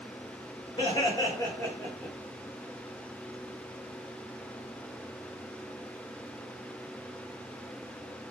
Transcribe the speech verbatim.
(no speech)